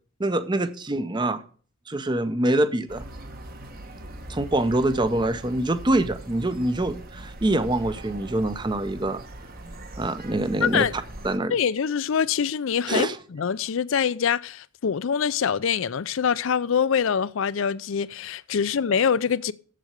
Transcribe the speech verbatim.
那个那个景啊，就是没得比的。从广州的角度来说，你就对着，你就你就一眼望过去，你就能看到一个，呃，那个那个那个塔在那儿。那也就是说，其实你很有可能，其实在一家普通的小店也能吃到差不多味道的花椒鸡，只是没有这个景。